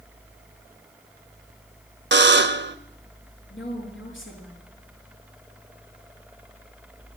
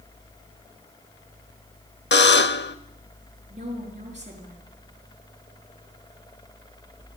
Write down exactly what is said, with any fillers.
No, no, said one.